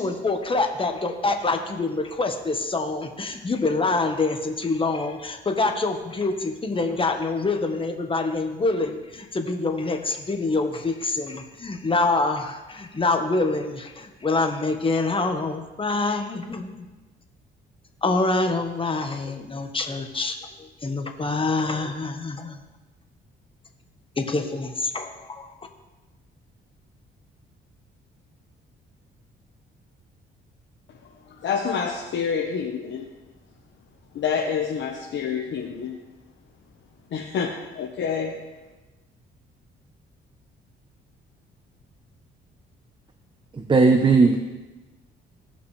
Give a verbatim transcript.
and four, clap back, don't act like you didn't request this song. You've been line dancing too long. Forgot your guilty feet ain't got no rhythm and everybody ain't willing to be your next video vixen. Nah, not willing. Well, I'm making out all right. All right, all right. No church in the fire. Epiphanies. That's my spirit human. That is my spirit human. Okay? Baby.